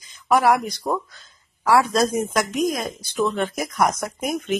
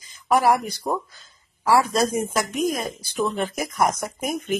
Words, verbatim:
और आप इसको आठ दस दिन तक भी स्टोर करके खा सकते हैं फ्रिज